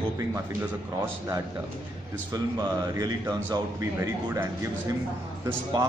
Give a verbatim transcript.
hoping, my fingers are crossed, that uh, this film uh, really turns out to be very good and gives him the spark